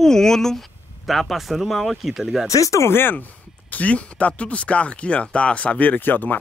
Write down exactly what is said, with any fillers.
O Uno tá passando mal aqui, tá ligado? Vocês estão vendo que tá tudo os carros aqui, ó. Tá a saveira aqui, ó, do